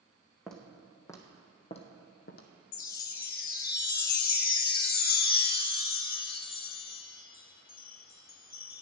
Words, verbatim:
(no speech)